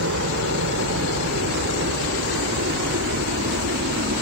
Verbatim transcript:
(no speech)